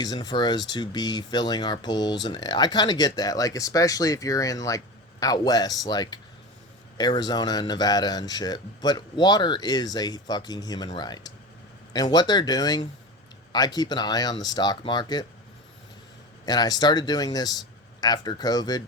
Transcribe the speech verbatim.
reason for us to be filling our pools, and I kind of get that, like, especially if you're in, like, out west, like Arizona and Nevada and shit, but water is a fucking human right, and what they're doing, I keep an eye on the stock market, and I started doing this after COVID,